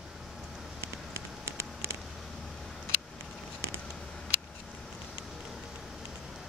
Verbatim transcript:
(no speech)